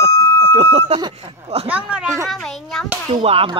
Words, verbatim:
Chú Đông nó đang miệng giống này. Chú ba